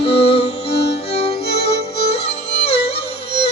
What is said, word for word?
(no speech)